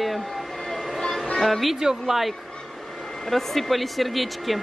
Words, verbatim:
Видео в лайк. Рассыпали сердечки.